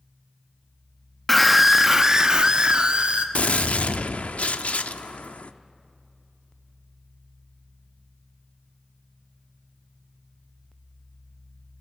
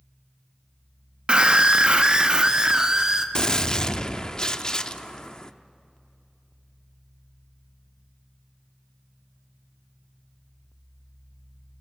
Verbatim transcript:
(no speech)